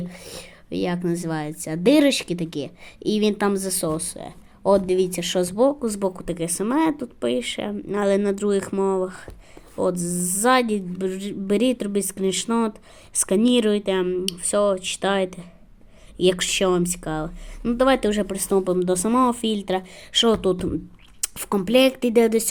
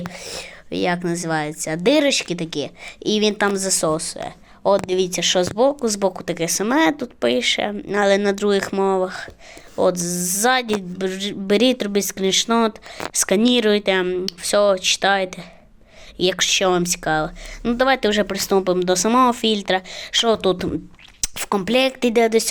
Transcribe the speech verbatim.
як називається, дирочки такі, і він там засосує. От дивіться, що збоку, збоку таке саме тут пише, але на других мовах. От ззаді беріть, робіть скріншот, сканіруйте, все читайте, якщо вам цікаво. Ну давайте вже приступимо до самого фільтра, що тут в комплекті йде до